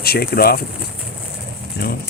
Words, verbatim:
Shake it off. You know.